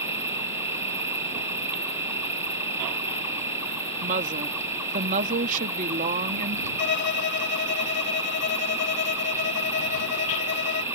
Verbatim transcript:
Muzzle. The muzzle should be long and